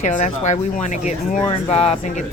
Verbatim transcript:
That's why we want to get more involved and get